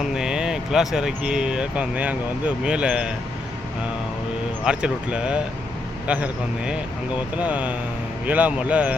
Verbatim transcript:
வந்தேன் கிளாஸ் இறக்கி இறக்க வந்தேன். அங்கே வந்து மேலே ஒரு ஆர்ச்சர் ரோட்டில் கிளாஸ் இறக்க வந்தேன். அங்கே பார்த்தோன்னா ஏழாம் மாடில்